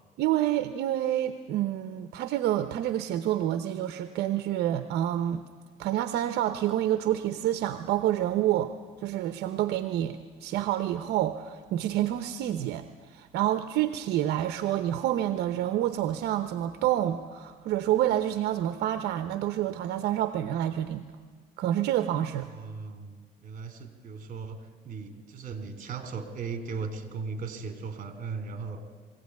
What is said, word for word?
因为因为嗯，他这个他这个写作逻辑就是根据嗯唐家三少提供一个主体思想，包括人物，就是全部都给你写好了以后，你去填充细节，然后具体来说，你后面的人物走向怎么动，或者说未来剧情要怎么发展，那都是由唐家三少本人来决定的，可能是这个方式。哦，原来是，比如说你就是你枪手 A 给我提供一个写作方案，然后